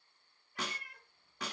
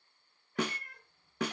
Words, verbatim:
(no speech)